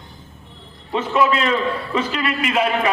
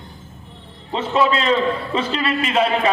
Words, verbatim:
उसको भी उसकी भी पिदारी